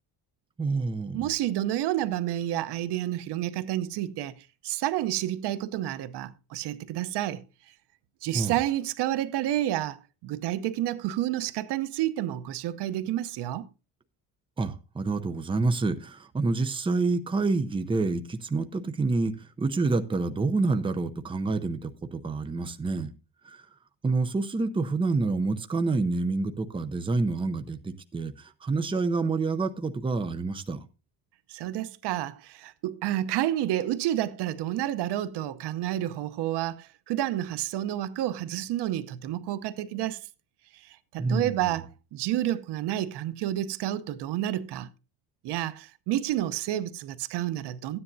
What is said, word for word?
おお。もしどのような場面やアイデアの広げ方についてさらに知りたいことがあれば教えてください。実うん。際に使われた例や具体的な工夫の仕方についてもご紹介できますよ。あ、ありがとうございます。あの、実際会議で行き詰まった時に宇宙だったらどうなるだろうと考えてみたことがありますね。あの、そうすると普段なら思いつかないネーミングとかデザインの案が出てきて、話し合いが盛り上がったことがありました。そうですか。うあ会議で宇宙だったらどうなるだろうと考える方法は、普段の発想の枠を外すのにとても効果的です。う例えば、ん。重力がない環境で使うとどうなるか、や未知の生物が使うならどん